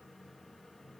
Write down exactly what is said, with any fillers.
(no speech)